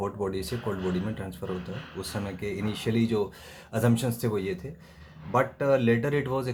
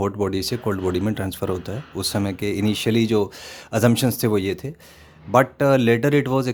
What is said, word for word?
Hot body से cold body में transfer होता है। उस समय के इनिशियली जो अजम्पशंस थे वो ये थे, बट लेटर इट वाज